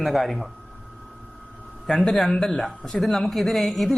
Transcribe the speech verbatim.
കാര്യങ്ങൾ രണ്ട് രണ്ടല്ല. പക്ഷെ ഇത് നമുക്ക് ഇതിനെ ഇതിൽ